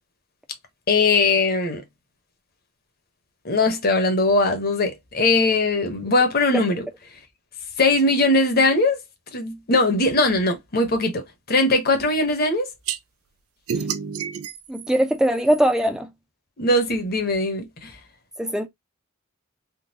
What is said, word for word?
Eh, no estoy hablando bobadas, no sé. Eh, voy a poner un número. ¿Seis millones de años? Tres- No, die- no, no, no, muy poquito. ¿Treinta y cuatro millones de años? ¿Quieres que te lo diga? Todavía no. No, sí, dime, dime.